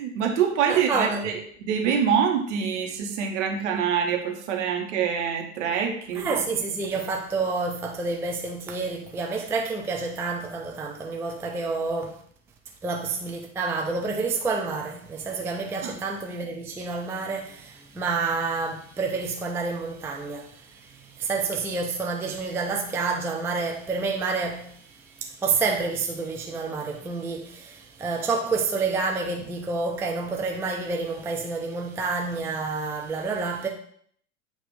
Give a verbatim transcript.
Ma tu poi dei, dei, dei bei monti, se sei in Gran Canaria, puoi fare anche trekking. Eh sì, sì, sì, io ho fatto, ho fatto dei bei sentieri qui. A me il trekking piace tanto, tanto, tanto. Ogni volta che ho la possibilità vado, lo preferisco al mare, nel senso che a me piace tanto vivere vicino al mare, ma preferisco andare in montagna. Nel senso sì, io sono a dieci minuti dalla spiaggia, al mare, per me il mare, ho sempre vissuto vicino al mare, quindi eh, ho questo legame che dico ok, non potrei mai vivere in un paesino di montagna, bla bla bla,